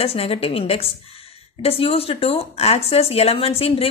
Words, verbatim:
as negative index. It is used to access elements in